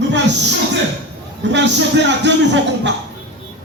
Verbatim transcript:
Nous allons sauter. Nous allons sauter à deux nouveaux combats.